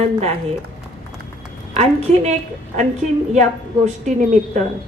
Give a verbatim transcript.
आनंद आहे. आणखीन एक आणखीन या गोष्टीनिमित्त